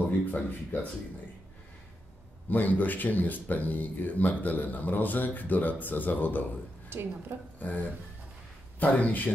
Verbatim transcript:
kwalifikacyjnej. Moim gościem jest pani Magdalena Mrozek, doradca zawodowy. Dzień dobry. Parę miesięcy